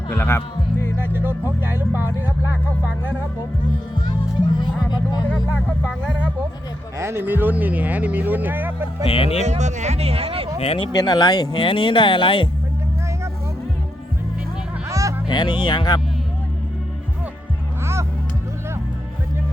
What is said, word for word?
ขึ้นแล้วครับนี่น่าจะโดนของใหญ่หรือเปล่านี่ครับลากเข้าฝั่งแล้วนะครับผมมาดูนะครับลากเข้าฝั่งแล้วนะครับผมแหนี่มีลุ้นนี่นี่แหนี่มีลุ้นนี่แหนี้แหนี่แหนี่แหนี่เป็นอะไรแหนี้ได้อะไรแหนี่อีหยังครับ